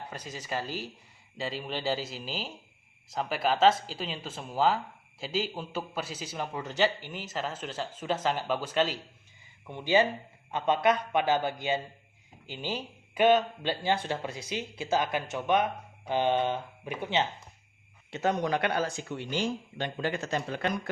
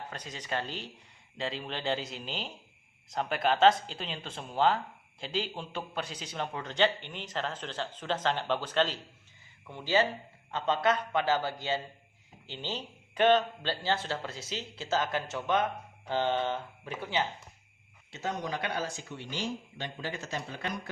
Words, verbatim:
presisi sekali. Dari mulai dari sini sampai ke atas itu nyentuh semua. Jadi untuk presisi sembilan puluh derajat ini saya rasa sudah sudah sangat bagus sekali. Kemudian apakah pada bagian ini ke blade-nya sudah presisi? Kita akan coba uh, berikutnya. Kita menggunakan alat siku ini dan kemudian kita tempelkan ke